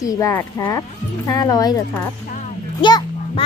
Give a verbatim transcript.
กี่บาทครับห้าร้อยเหรอครับเยอะ